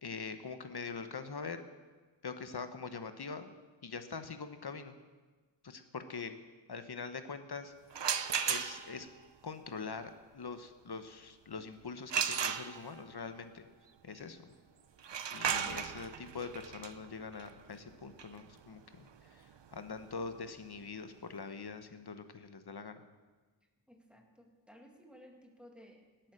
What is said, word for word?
eh, como que medio lo alcanzo a ver, veo que estaba como llamativa y ya está, sigo mi camino. Pues porque al final de cuentas es, es controlar los, los, los impulsos que tienen los seres humanos, realmente es eso. Y ese tipo de personas no llegan a, a ese punto, ¿no? Es como que andan todos desinhibidos por la vida haciendo lo que se les da la gana. Exacto. Tal vez igual el tipo de, de